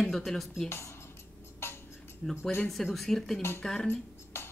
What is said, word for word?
moviéndote los pies. No pueden seducirte ni mi carne,